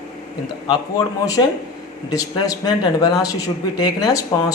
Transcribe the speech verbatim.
In the upward motion, displacement and velocity should be taken as positive.